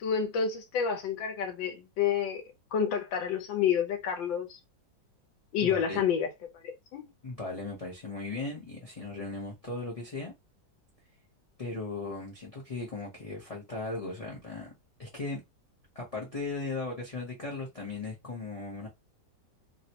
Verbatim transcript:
tú entonces te vas a encargar de, de contactar a los amigos de Carlos y yo a las Vale, amigas, ¿te parece? vale, me parece muy bien y así nos reunimos todo lo que sea. Pero siento que como que falta algo, o sea, en plan, es que aparte de las vacaciones de Carlos, también es como una